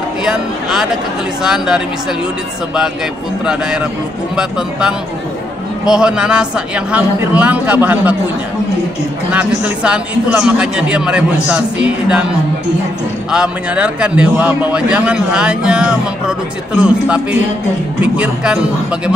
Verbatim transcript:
Kemudian ada kegelisahan dari Michelle Yudit sebagai putra daerah Bulukumba tentang pohon nanasa yang hampir langka bahan bakunya. Nah, kegelisahan itulah makanya dia merevitalisasi dan uh, menyadarkan Dewa bahwa jangan hanya memproduksi terus, tapi pikirkan bagaimana